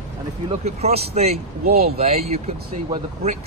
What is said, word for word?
And if you look across the wall there, you can see where the bricks